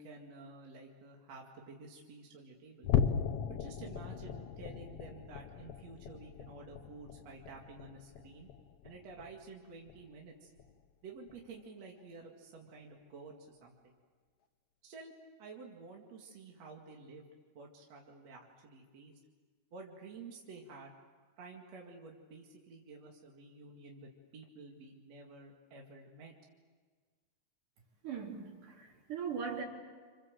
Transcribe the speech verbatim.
can uh, like uh, have the biggest feast on your table. But just imagine telling them that in future we can order foods by tapping on a screen and it arrives in twenty minutes. They would be thinking like we are some kind of gods or something. Still, I would want to see how they lived, what struggle they actually faced, what dreams they had. Time travel would basically give us a reunion with people we never ever met. Hmm. You know what?